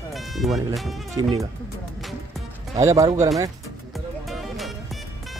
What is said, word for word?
धुआं निकले चिमनी का। राजा बारू गर्म है।